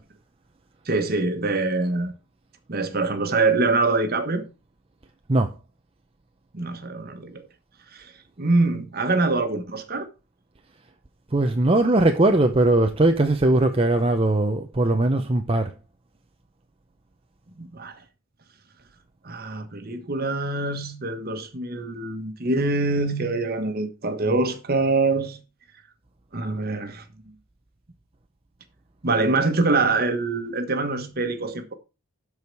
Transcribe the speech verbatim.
Sí, sí, de, de, por ejemplo, ¿sale Leonardo DiCaprio? No. No sale Leonardo DiCaprio. Mm, ¿Ha ganado algún Oscar? Pues no lo recuerdo, pero estoy casi seguro que ha ganado por lo menos un par. Vale. Ah, películas del dos mil diez que haya ganado un par de Oscars. A ver. Vale, me has dicho que la- el, el tema no es bélico cien por ciento.